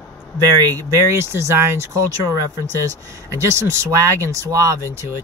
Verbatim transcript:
Very various designs, cultural references, and just some swag and suave into it